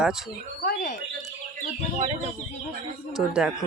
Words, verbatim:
আছে। তো দেখো